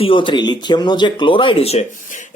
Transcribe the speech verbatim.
T O three, લિથિયમનો જે chloride છે